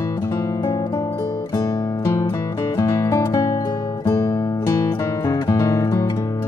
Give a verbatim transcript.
(no speech)